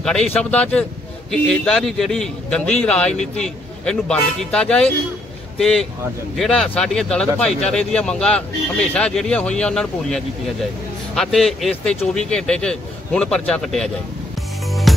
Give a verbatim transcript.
कड़े शब्दां च कि इदां दी जिहड़ी गंदी राजनीति इहनूं बंद कीता जाए ते जिहड़ा साडीआं दलित भाईचारे दीआं मंगां हमेशा जिहड़ियां होईआं उन्हां नूं पूरीआं कीतीआं जाए अते इस ते चौबीस घंटे च हुण परचा कट्टिआ जाए।